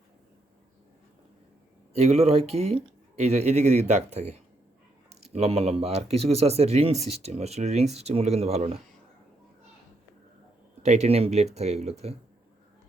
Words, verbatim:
এগুলোর হয় কি এই যে এদিকে এদিকে দাগ থাকে লম্বা লম্বা, আর কিছু কিছু আছে রিং সিস্টেম। আসলে রিং সিস্টেমগুলো কিন্তু ভালো না, টাইটানিয়াম ব্লেড থাকে এগুলোতে।